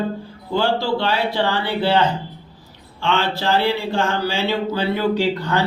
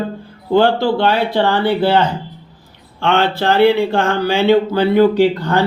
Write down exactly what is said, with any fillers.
वह तो गाय चराने गया है। आचार्य ने कहा, मैंने उपमन्यु के खाने